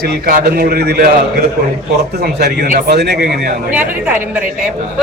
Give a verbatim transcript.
Card എന്നുള്ള രീതിയിൽ പുറത്ത് സംസാരിക്കുന്നുണ്ട്. അപ്പൊ അതിനൊക്കെ എങ്ങനെയാണ്? ഞാനൊരു കാര്യം പറയട്ടെ,